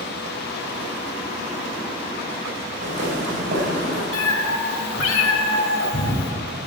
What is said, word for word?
(no speech)